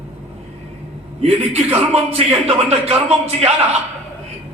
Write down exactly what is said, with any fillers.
എനിക്ക് കർമ്മം ചെയ്യേണ്ടവന്റെ കർമ്മം ചെയ്യാനാ